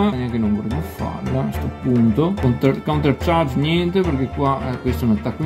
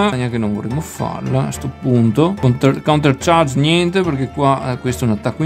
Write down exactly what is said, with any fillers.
Che non vorremmo farla a sto punto. Counter, counter charge niente, perché qua eh, questo è un attacco